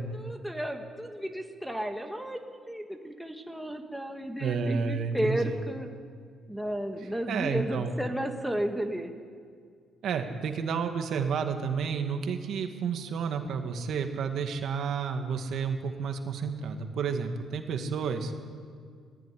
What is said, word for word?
Tudo, eu tudo me distrai, né. "Ai, que lindo aquele cachorro", tal, e de repente me É, entendi. perco nas nas É, minhas então observações ali. É, tem que dar uma observada também no que que funciona para você, para deixar você um pouco mais concentrada. Por exemplo, tem pessoas